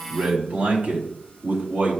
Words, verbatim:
red blanket with white